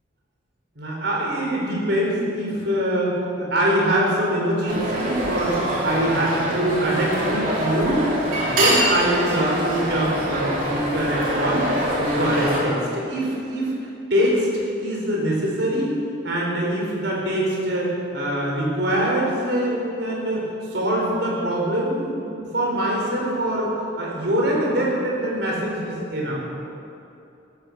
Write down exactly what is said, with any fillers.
Now, uh, it, it depends if uh, I have some emergency or if I have to connect with you, then I uh, put up uh, internet or wire text. If if text is necessary and if the text uh, uh, requires uh, and solve the problem for myself or uh, your end, then then message is enough.